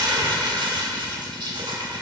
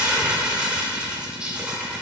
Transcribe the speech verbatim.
(no speech)